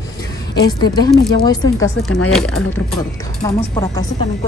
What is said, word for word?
Este, déjame llevo esto en caso de que no haya el otro producto. Vamos por acá. Esto también